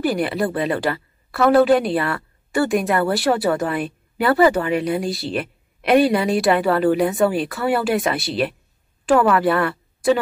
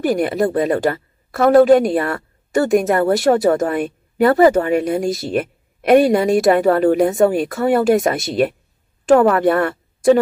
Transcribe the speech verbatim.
ပြင်းနဲ့အလုပ်ပဲလုပ်တာခေါင်းလုပ်တဲ့နေရာသူ့တင်ကြဝက်လျှော့ကြော်သွားရင်မြောက်ဖက်သွားတဲ့လမ်းလေးရှိရဲ့အဲ့ဒီလမ်းလေးတိုင်းသွားလို့လမ်းဆုံးရင်ခေါင်းရောက်တဲ့ဆိုင်ရှိရဲ့တော်ပါဗျာ